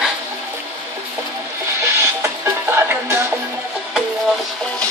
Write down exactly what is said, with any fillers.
I got nothing left to feel.